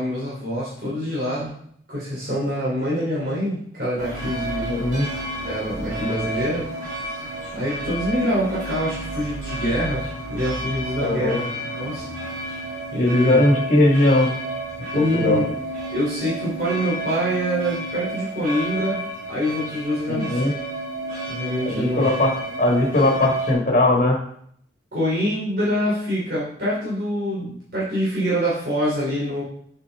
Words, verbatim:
Meus avós, todos de lá, com exceção da mãe da minha mãe, que ela é daqui de Morumbi, era daqui brasileira. Aí todos migraram pra cá, acho que fugiram de guerra, vieram fugidos da guerra. Nossa. Eles ligaram de que região? Portugal. Eu sei que o pai do meu pai era perto de Coimbra, aí os outros dois eram uhum. ali, pela parte, ali pela parte central, né? Coimbra fica perto do perto de Figueira da Foz, ali no